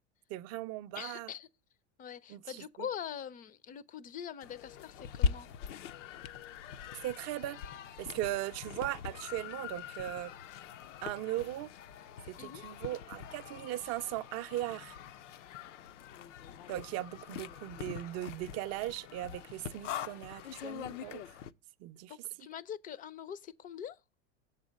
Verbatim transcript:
C'est vraiment bas. Ouais, bah, du coup, hem, le coût de vie à Madagascar, c'est comment? C'est très bas parce que tu vois actuellement donc heu, un euro, c'est Mmh mh. équivaut à quatre mille cinq cents arrière. Donc il y a beaucoup, beaucoup de de décalage et avec le SMIC qu'on a actuellement, c'est Donc difficile. tu m'as dit qu'un euro, c'est combien?